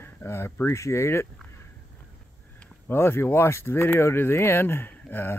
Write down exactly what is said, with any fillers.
I appreciate it. Well, if you watched the video to the end, uh,